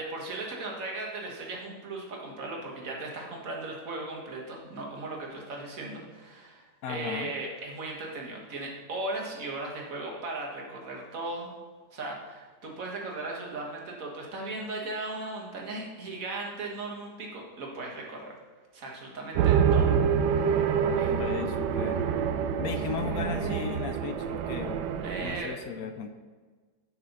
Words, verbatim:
Por si el hecho que no traiga D L C ya es un plus para comprarlo, porque ya te estás comprando el juego completo, no como lo que tú estás diciendo. Eh, es muy entretenido, tiene horas y horas de juego para recorrer todo. O sea, tú puedes recorrer absolutamente todo. Tú estás viendo allá una montaña gigante, enorme, un pico, lo puedes recorrer. O sea, absolutamente todo. Es súper. Ve, ¿qué más jugar así en la Switch? ¿Qué? Eh, no sé si se ve con...